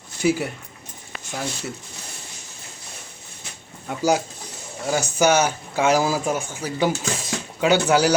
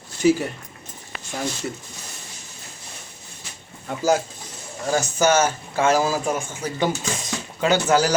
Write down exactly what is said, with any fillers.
ठीक आहे, सांगतील. आपला रस्सा काळवणाचा रस्सा एकदम कडक झालेला